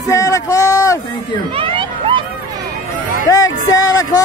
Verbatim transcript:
Santa Claus! Thank you. Merry Christmas! Thanks, Santa Claus!